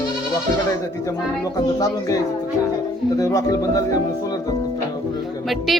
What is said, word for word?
रॉकेल भेटायचं, तिच्यामुळे लोकांचं चालून द्यायचं, तर ते रॉकेल बंद झालं, त्यामुळे सोलरचा प्रयोग केला.